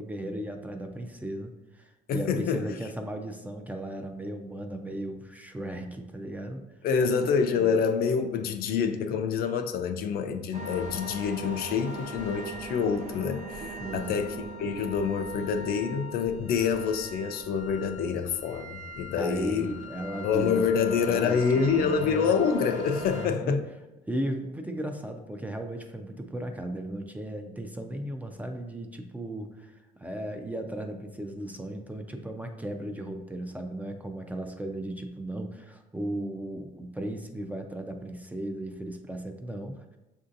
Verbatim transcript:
o guerreiro ia atrás da princesa. E a princesa tinha essa maldição que ela era meio humana, meio Shrek, tá ligado? É, exatamente, ela era meio de dia, como diz a maldição, né? De, ma- de, é, de dia de um jeito, de noite de outro, né? Até que o beijo do amor verdadeiro também dê a você a sua verdadeira forma. E daí, Aí ela o amor virou. verdadeiro era ele e ela virou a ogra. E muito engraçado, porque realmente foi muito por acaso. Ele não tinha intenção nenhuma, sabe? De, tipo, é, ir atrás da princesa do sonho. Então, tipo, é uma quebra de roteiro, sabe? Não é como aquelas coisas de, tipo, não, o, o príncipe vai atrás da princesa e feliz pra sempre. Não.